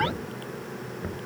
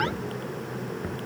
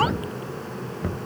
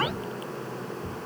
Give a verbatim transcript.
(no speech)